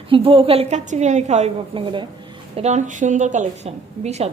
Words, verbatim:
বউ খালি কাচ্চি বিরিয়ানি খাওয়াইব আপনাদের। এটা অনেক সুন্দর কালেকশন, বিশ